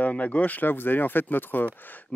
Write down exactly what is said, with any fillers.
À ma gauche, là, vous avez en fait notre,